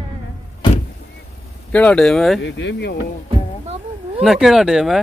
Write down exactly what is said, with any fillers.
केड़ा डेम है? ये डेम ही है वो ना, केड़ा डेम है?